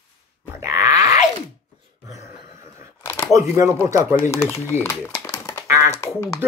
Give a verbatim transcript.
Ma dai! Oggi mi hanno portato alle, alle ciliegie a Cud